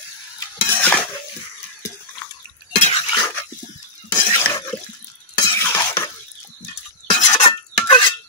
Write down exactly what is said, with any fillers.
(no speech)